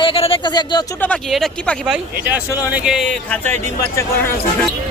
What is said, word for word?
এখানে দেখতেছি একজন ছোট পাখি, এটা কি পাখি ভাই? এটা আসলে অনেকে খাঁচায় ডিম বাচ্চা করানো